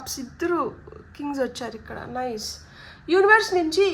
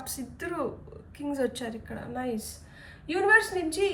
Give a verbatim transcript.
ఇద్దరు కింగ్స్ వచ్చారు ఇక్కడ. నైస్. యూనివర్స్ నుంచి